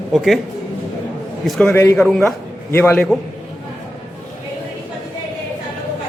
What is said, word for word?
Okay, इसको मैं very करूँगा, ये वाले को।